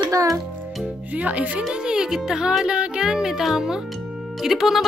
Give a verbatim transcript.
Da. Rüya Efe nereye gitti? Hala gelmedi ama. Gidip ona